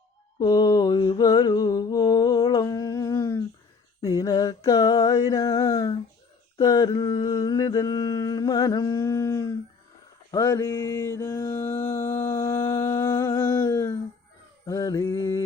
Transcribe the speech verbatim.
പോയി വരുവോളം നിനക്കായി ഞാൻ തരുന്നിതൻ മനം അലീന അലീ